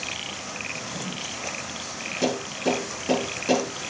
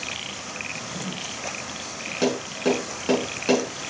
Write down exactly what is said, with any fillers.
(no speech)